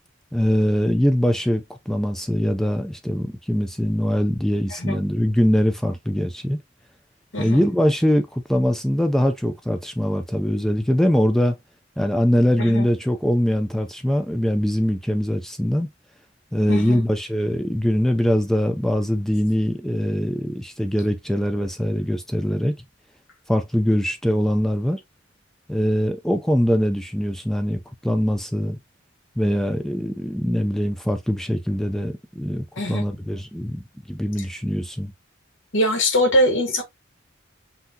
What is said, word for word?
e, yılbaşı kutlaması ya da işte kimisi Noel diye Hı hı. isimlendiriyor. Günleri farklı gerçi. Hı E, hı. yılbaşı kutlamasında daha çok tartışma var tabii, özellikle değil mi? Orada yani Anneler Hı hı. Günü'nde çok olmayan tartışma, yani bizim ülkemiz açısından e, Hı hı. yılbaşı gününe biraz da bazı dini e, işte gerekçeler vesaire gösterilerek farklı görüşte olanlar var. E, o konuda ne düşünüyorsun? Hani kutlanması veya e, ne bileyim farklı bir şekilde de e, Hı hı. kutlanabilir gibi mi düşünüyorsun? Ya işte orada insan